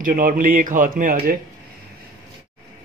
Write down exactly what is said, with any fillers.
जो नॉर्मली एक हाथ में आ जाए।